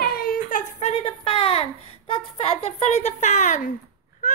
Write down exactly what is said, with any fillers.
Hey, that's Freddie the Fan. That's Freddie the Fan.